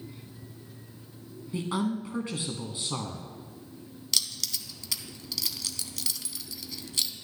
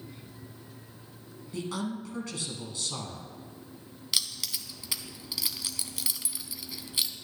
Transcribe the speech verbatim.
The unpurchasable sorrow.